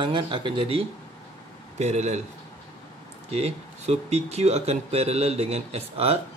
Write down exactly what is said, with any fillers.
tangan akan jadi parallel. Okay. So P Q akan parallel dengan S R.